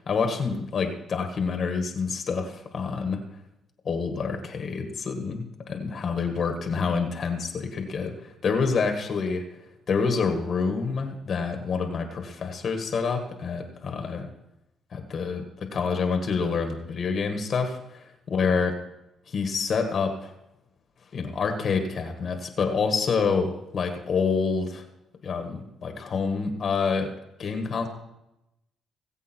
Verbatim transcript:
I watched some like documentaries and stuff on old arcades and and how they worked and how intense they could get. There was actually there was a room that one of my professors set up at uh, at the the college I went to to learn video game stuff, where he set up you know arcade cabinets, but also like old um, like home uh, game consoles